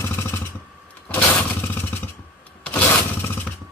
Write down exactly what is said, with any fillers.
(no speech)